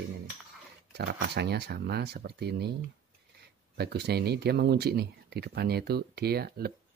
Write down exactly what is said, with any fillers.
ini nih. Cara pasangnya sama seperti ini. Bagusnya ini dia mengunci nih, di depannya itu dia